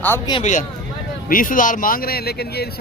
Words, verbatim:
आपके हैं भैया बीस हजार मांग रहे हैं, लेकिन ये